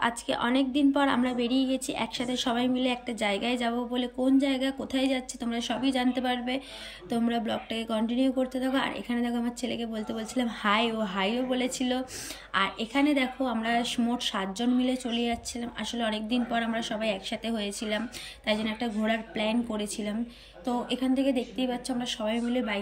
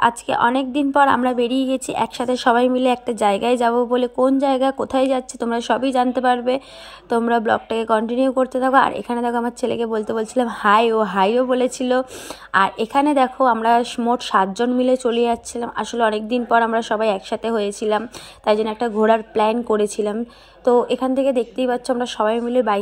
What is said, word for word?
আজকে অনেক দিন পর আমরা বেরিয়ে গেছি একসাথে সবাই মিলে একটা জায়গায় যাব বলে। কোন জায়গা কোথায় যাচ্ছে তোমরা সবই জানতে পারবে, তোমরা ব্লগটাকে কন্টিনিউ করতে থাকো। আর এখানে দেখো আমার ছেলেকে বলতে বলছিলাম হাই, ও হাইও বলেছিল। আর এখানে দেখো আমরা মোট সাতজন মিলে চলে যাচ্ছিলাম। আসলে অনেক দিন পর আমরা সবাই একসাথে হয়েছিলাম, তাই জন্য একটা ঘোরার প্ল্যান করেছিলাম। তো এখান থেকে দেখতেই পাচ্ছ আমরা সবাই মিলে বাইক